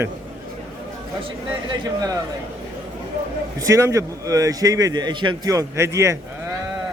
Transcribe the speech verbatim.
Başım ne ile kimden alayım? Hüseyin amca şey verdi, eşantiyon, hediye.